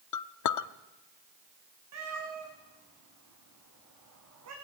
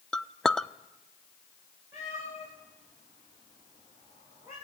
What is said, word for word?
(no speech)